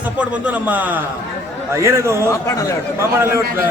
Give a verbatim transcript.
support ಬಂದು ನಮ್ಮ ಏನಿದು ಪಾಪಣ